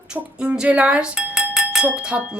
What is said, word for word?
Çok inceler. Çok tatlı.